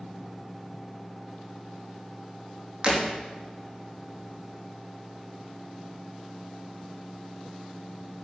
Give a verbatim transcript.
(no speech)